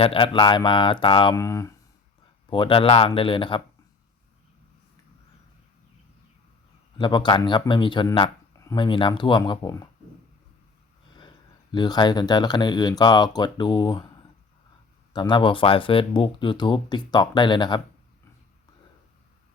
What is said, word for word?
แอดแอดไลน์มาตามโพสต์ด้านล่างได้เลยนะครับรับประกันครับไม่มีชนหนักไม่มีน้ำท่วมครับผมหรือใครสนใจรถคันอื่นๆก็กดดูตามหน้าโปรไฟล์ Facebook YouTube TikTok ได้เลยนะครับ